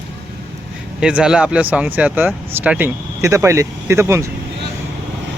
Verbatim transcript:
हे झालं आपल्या सॉन्गचे आता स्टार्टिंग. तिथं पहिले तिथं पुंज